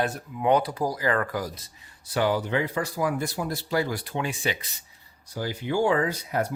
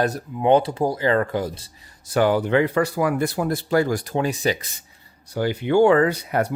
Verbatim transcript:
has multiple error codes. So the very first one, this one displayed was twenty-six. So if yours has